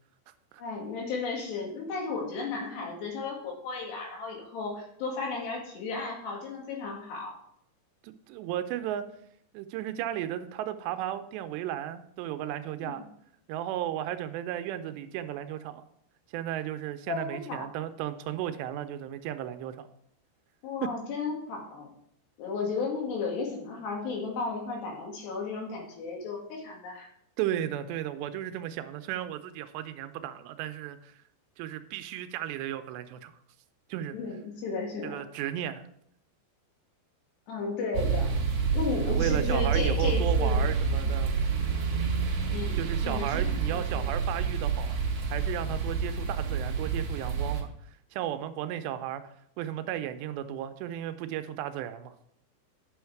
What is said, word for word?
哎，那真的是，但是我觉得男孩子稍微活泼一点儿，然后以后多发展点儿体育爱好，真的非常好。我这个呃就是家里的他的爬爬垫围栏都有个篮球架，嗯，然后我还准备在院子里建个篮球场。现在就是现在没钱，真好。等等存够钱了就准备建个篮球场。哇，真好！呃我觉得那个有一个小男孩儿可以跟爸爸一块儿打篮球，这种感觉就非常的对的，对的，我就是这么想的。虽然我自己好几年不打了，但是就是必须家里得有个篮球场，就是嗯，是的，是这个的，执念。嗯，对的。那你们为了小孩儿以是不是这后多玩儿这次，什么的，就是嗯，那小孩儿，你要小孩儿发育的好，还是让他多接触大自然，多接触阳光嘛。像我们国内小孩儿为什么戴眼镜的多，就是因为不接触大自然嘛。